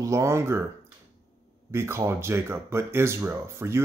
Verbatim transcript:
longer be called Jacob, but Israel. For you